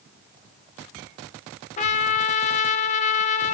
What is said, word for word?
(no speech)